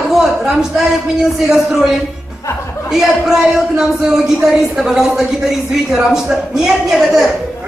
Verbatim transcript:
Вот, Рамштайн отменил все гастроли и отправил к нам своего гитариста, пожалуйста, гитарист, видите, Рамштайн. Нет, нет, это